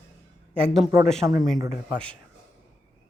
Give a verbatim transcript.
একদম প্লটের সামনে, মেইন রোডের পাশে।